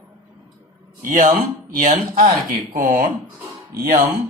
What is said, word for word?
M N R के कोण M